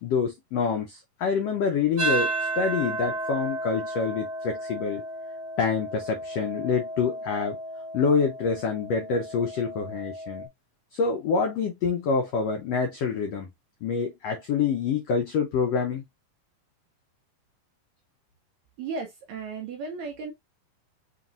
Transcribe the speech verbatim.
those norms. I remember reading a study that found cultural with flexible time perception led to have lower stress and better social cohesion. So, what we think of our natural rhythm may actually e cultural programming. Yes, and even I can